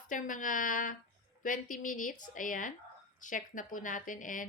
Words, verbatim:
After mga twenty minutes, ayan, check na po natin and